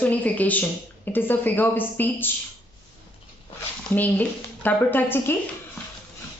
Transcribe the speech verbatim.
Personification. It is a figure of speech mainly. Tappert থাকছে কি